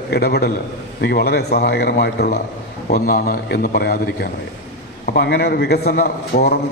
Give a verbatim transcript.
ഇടപെടൽ എനിക്ക് വളരെ സഹായകരമായിട്ടുള്ള ഒന്നാണ് എന്ന് പറയാതിരിക്കാനായി. അപ്പം അങ്ങനെ ഒരു വികസന ഫോറം